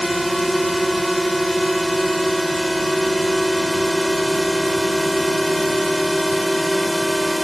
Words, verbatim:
(no speech)